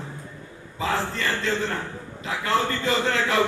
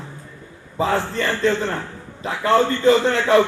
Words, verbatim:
বাস দিয়ে আনতে হতো না, টাকাও দিতে হতো না কাউকে।